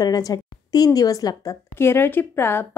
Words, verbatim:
करण्यासाठी तीन दिवस लागतात. केरळची प्रा